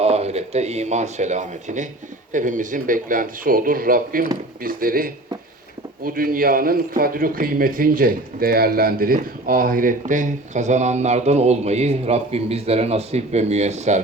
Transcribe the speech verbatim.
ahirette iman selametini hepimizin beklentisi olur. Rabbim bizleri bu dünyanın kadri kıymetince değerlendirip ahirette kazananlardan olmayı Rabbim bizlere nasip ve müyesser